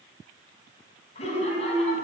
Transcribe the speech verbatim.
(no speech)